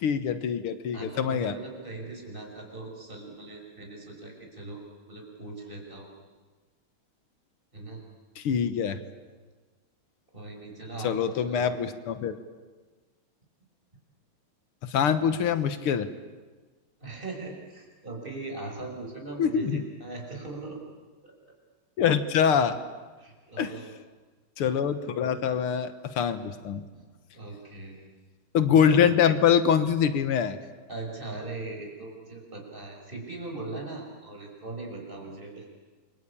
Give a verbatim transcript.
ठीक है, ठीक है, ठीक हाँ, है, तो समझ मैंने गया। मतलब कहीं पे सुना था तो सल मतलब मैंने सोचा कि चलो मतलब पूछ लेता हूँ, है ना? ठीक है, कोई नहीं, चलो आप चलो तो पूछो मैं अभी। पूछता हूँ फिर। आसान पूछूं या मुश्किल? अभी आसान पूछो ना, मुझे जीतना है तो। अच्छा, अ, चलो थोड़ा सा मैं आसान पूछता हूँ। ओके। तो गोल्डन टेम्पल कौन सी सिटी में है? अच्छा, अरे ये तो मुझे पता है, सिटी में बोलना ना, और इतना नहीं पता मुझे।